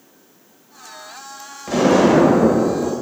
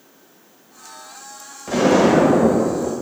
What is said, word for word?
(no speech)